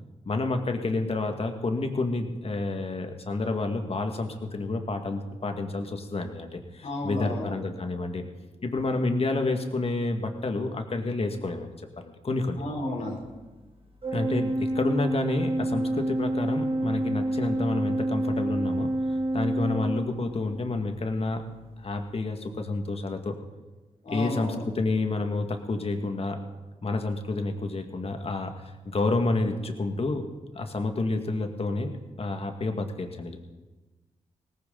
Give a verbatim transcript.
మనం అక్కడికెళ్ళిన తర్వాత కొన్ని కొన్ని ఆహ్, సందర్భాల్లో బాల సంస్కృతిని గూడా పాటల్ పాటించాల్సొస్తదండి. అంటే వెదర్ అవునవును. పరంగా కానివ్వండి, ఇప్పుడు మనం ఇండియాలో వేసుకునే బట్టలు అక్కడికెళ్ళి ఏసుకోలేమండి చెప్పాలంటే కొన్ని కొన్ని. అవునవునండి. అంటే ఎక్కడున్నా గానీ ఆ సంస్కృతి ప్రకారం మనకి నచ్చినంత మనం ఎంత కంఫర్టబుల్ ఉన్నామో, దానికి మనం అల్లుకుపోతూ ఉంటే మనం ఎక్కడన్నా హ్యాపీగా సుఖ సంతోషాలతో ఏ అవునవును. సంస్కృతిని మనము తక్కువ చేయకుండా, మన సంస్కృతిని ఎక్కువ చేయకుండా, ఆ గౌరవం అనేది ఇచ్చుకుంటూ, ఆ సమతుల్యతలతోనే ఆహ్, హ్యాపీగా బతికేయచ్చండి.